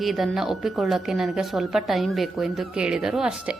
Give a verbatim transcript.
ಇದನ್ನು ಒಪ್ಪಿಕೊಳ್ಳೋಕ್ಕೆ ನನಗೆ ಸ್ವಲ್ಪ ಟೈಮ್ ಬೇಕು ಎಂದು ಕೇಳಿದರು ಅಷ್ಟೇ.